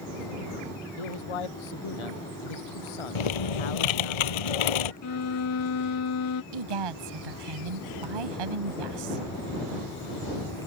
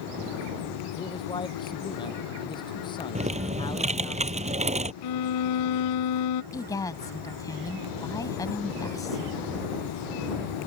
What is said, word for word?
He and his wife, Sabrina, and his two sons, Alex and Hey Dad, said Katrina. Hi, having a guest.